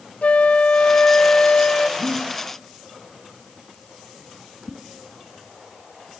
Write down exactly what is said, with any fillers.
(no speech)